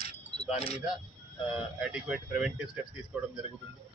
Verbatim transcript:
దాని మీద adequate preventive steps తీసుకోవడం జరుగుతుంది.